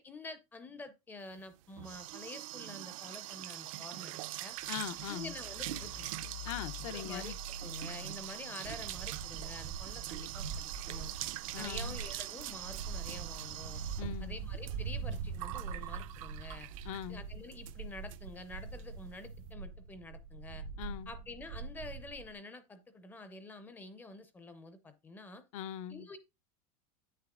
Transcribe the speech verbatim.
இந்த அந்த ய நான் ம பழைய ஸ்கூல்ல அந்த ஃபாலோ பண்ண அந்த ஃபார்மேட்ல ஆ, ஆ. இங்க நான் வந்து புகுத்திட்டேன். ஆ, இந்த சரிங்க. மாரி போடுங்க. இந்த மாரி அரை அரை மார்க் குடுங்க. அது குழந்தை கண்டிப்பா படிக்கும். ஆ. நெறையாவும் எழுதும், மார்க்கும் நெறையா வாங்கும். ம். அதே மாரி பெரிய பரீட்சைக்கு மட்டும் ஒரு மார்க் குடுங்க. ஆ. அதே மாரி இப்டி நடத்துங்க. நடத்துறதுக்கு முன்னாடி திட்டமிட்டு போய் நடத்துங்க. ஆ. அப்டின்னு அந்த இதுல என்ன என்னென்ன கத்துக்கிட்டனோ, அது எல்லாமே நான் இங்க வந்து சொல்லம்போது பார்த்தீங்கன்னா, ஆ. இன்னும்